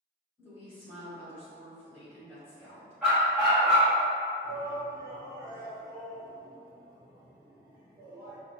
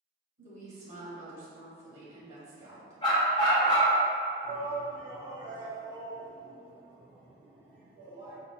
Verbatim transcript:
Louise smiled rather scornfully, and Beth scowled.